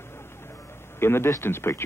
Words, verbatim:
In the distance picture,